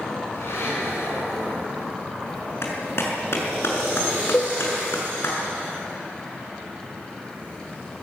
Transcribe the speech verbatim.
(no speech)